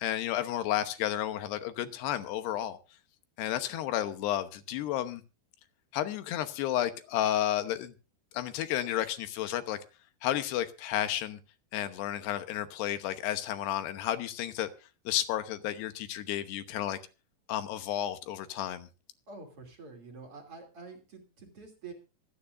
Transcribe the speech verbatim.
and, you know, everyone would laugh together, and everyone would have, like, a good time overall, and that's kinda what I loved. Do you, um how do you kind of feel like, uh, the I mean, take it any direction you feel is right, but, like, how do you feel like passion and learning kind of interplayed, like, as time went on, and how do you think that the spark that that your teacher gave you kinda, like, um, evolved over time? Oh, for sure. You know, I, I, I to, to this day